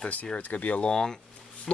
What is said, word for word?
This year it's going to be a long